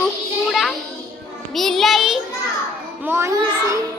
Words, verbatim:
କୁକୁଡ଼ା ବିଲେଇ ମଇଁଷି